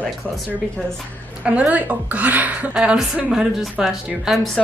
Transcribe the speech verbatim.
Like closer because I'm literally, oh god, I honestly might have just flashed you. I'm so